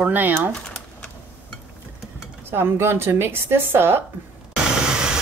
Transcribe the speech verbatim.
for now. So I'm going to mix this up.